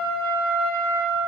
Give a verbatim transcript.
(no speech)